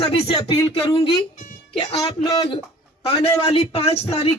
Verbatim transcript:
सभी से अपील करूंगी कि आप लोग आने वाली पाँच तारीख